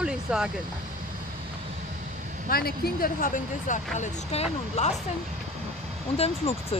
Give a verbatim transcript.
soll ich sagen? Meine Kinder haben gesagt, alles stehen und lassen und ein Flugzeug.